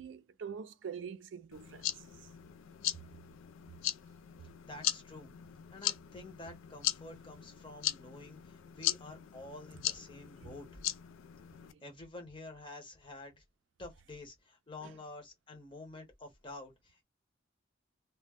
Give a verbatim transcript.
He turns colleagues into friends. That's true. And I think that comfort comes from knowing we are all in the same boat. Everyone here has had tough days, long hours, and moment of doubt.